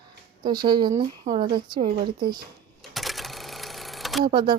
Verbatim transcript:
তো সেই জন্য ওরা দেখছি ওই বাড়িতেই। তারপর